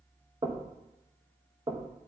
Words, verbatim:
(no speech)